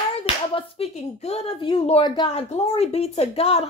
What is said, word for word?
worthy of us speaking good of you, Lord God. Glory be to God.